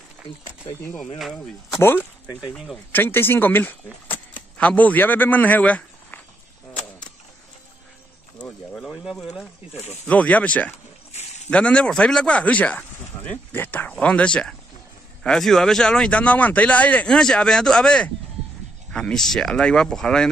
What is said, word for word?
trinta y cinco mil. ¿Vos? treinta y cinco. treinta y cinco mil. Sí. ¿Han vos ya bebé manejé? Dos llaves la misma vuela y seco. Dos llaves ya. ¿De dónde por saber la cuá? ¿Ya? De estar, ¿dónde ya? A ver si a ver ya lo intentando aguantar y la aire. ¿Ya? A ver tú, a ver. A mí se la igual, pues,